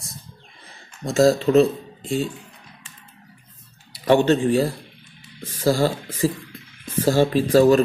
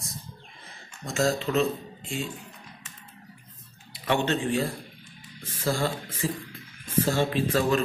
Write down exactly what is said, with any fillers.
आता थोडं हे अगोदर घेऊया. सहा सिक्स सहा पिनचा वर्ग